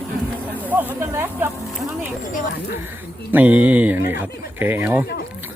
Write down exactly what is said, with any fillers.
นี่นี่ครับแกแอล